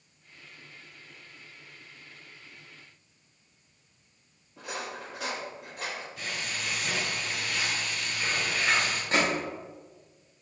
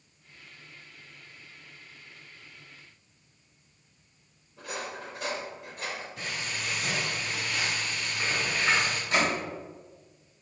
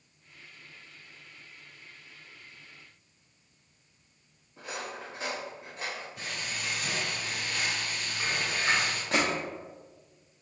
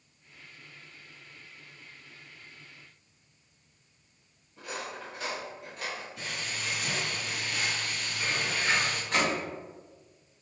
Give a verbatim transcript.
(no speech)